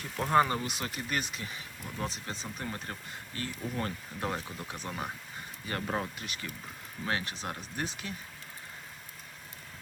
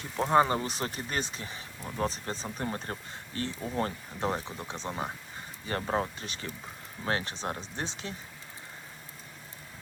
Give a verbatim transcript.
Погано високі диски, двадцять п'ять сантиметрів, і огонь далеко до казана. Я брав трішки менше зараз диски.